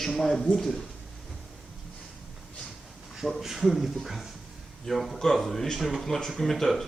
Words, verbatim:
Що має бути? Що, що ви мені показуєте? Я вам показую. Рішення виконавчого комітету.